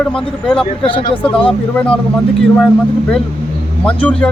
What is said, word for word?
మందికి bail application చేస్తే దాదాపు ఇరవై నాలుగు మందికి ఇరవై ఐదు మందికి బెయిల్ మంజూరు